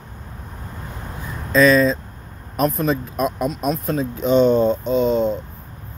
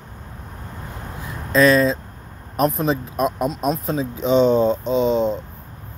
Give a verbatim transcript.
And I'm finna, I'm, I'm finna, uh, uh,